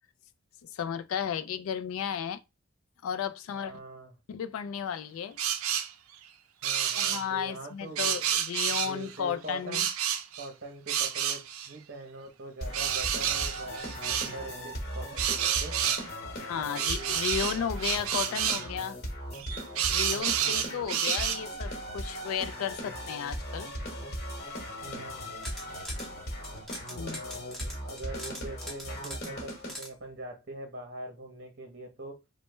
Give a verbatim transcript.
Summer का है कि गर्मियां हैं और अब समर हाँ भी पड़ने वाली है। हाँ तो हाँ, यहाँ इसमें तो तो रियोन बिल्कुल कॉटन। कॉटन कॉटन के कपड़े भी पहनो तो ज़्यादा बेटर है, हाथ में रखे कॉटन के कपड़े। हाँ, रियोन हो गया, कॉटन हो गया, रियोन सिल्क हो गया, ये सब कुछ वेयर कर सकते हैं आजकल। अगर जैसे अपन जाते हैं बाहर घूमने के लिए तो